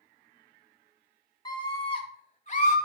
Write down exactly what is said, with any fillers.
(no speech)